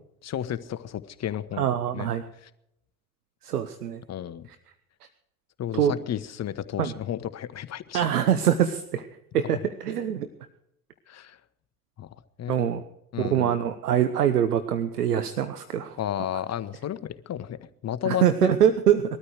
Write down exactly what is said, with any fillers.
小説とかそっち系の本ああ、ね。はい。そうですね。うん。それこそさっき勧めた投資の本とか読めばいいし。ああ、そうですね。もう僕もあのアイ、アイドルばっか見て癒してますけど。ああ、あの、それもいいかもね。まとまって